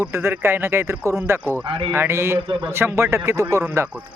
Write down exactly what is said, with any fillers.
कुठं तरी काही ना काहीतरी करून दाखव आणि शंभर टक्के तू करून दाखवतो.